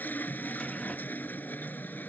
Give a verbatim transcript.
(no speech)